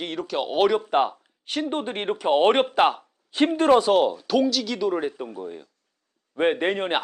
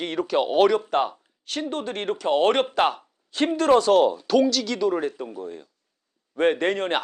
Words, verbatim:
이렇게 어렵다. 신도들이 이렇게 어렵다. 힘들어서 동지기도를 했던 거예요. 왜? 내년에